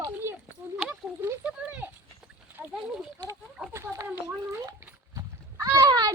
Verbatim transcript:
અરે કોકની છે પડે અજાની દેખાડો કરો આ તો પોતાના મોહન નહીં આ